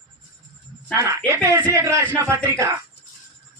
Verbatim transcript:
నాన్న ఏపీఎస్సీకి రాసిన పత్రిక